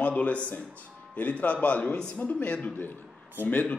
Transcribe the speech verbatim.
Um adolescente, ele trabalhou em cima do medo dele. O medo